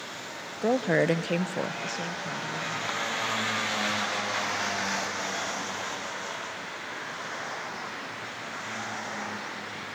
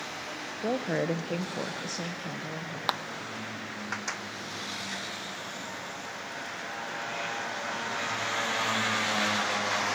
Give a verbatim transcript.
Bill heard and came forth, the same candle in hand.